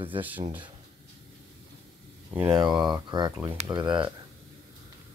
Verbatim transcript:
Positioned, you know, uh, correctly. Look at that.